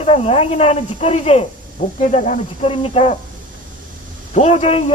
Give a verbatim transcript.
목회자 랑이나 하는 짓거리지. 목회자가 하는 짓거리입니까? 도저히